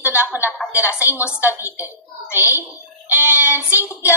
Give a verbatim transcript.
dito na ako nakatira sa Imus, Cavite. Okay? And single